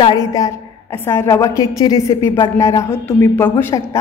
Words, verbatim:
जाळीदार असा रवा केकची रेसिपी बघणार आहोत. तुम्ही बघू शकता.